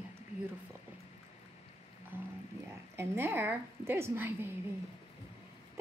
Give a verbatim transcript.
Beautiful. Um, yeah, and there, there's my baby.